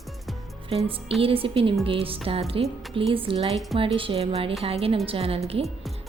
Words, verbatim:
friends, ಈ recipe ನಿಮಗೆ ಇಷ್ಟ ಆದರೆ ಪ್ಲೀಸ್ ಲೈಕ್ ಮಾಡಿ, ಶೇರ್ ಮಾಡಿ, ಹಾಗೆ ನಮ್ಮ ಚಾನಲ್ಗೆ